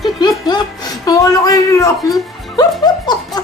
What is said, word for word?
Malaki yun.